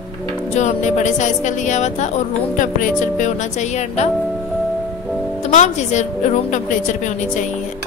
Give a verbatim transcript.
जो हमने बड़े साइज का लिया हुआ था, और रूम टेम्परेचर पे होना चाहिए अंडा। तमाम चीज़ें रूम टेम्परेचर पे होनी चाहिए।